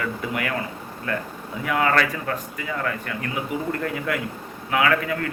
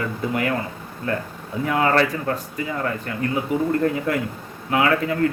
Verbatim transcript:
Blood മയമാണ് അല്ലേ. അത് ഞായറാഴ്ചയാണ്, ഫസ്റ്റ് ഞായറാഴ്ചയാണ്. ഇന്നത്തോടു കൂടി കഴിഞ്ഞാൽ കഴിഞ്ഞു. നാളെയൊക്കെ ഞാൻ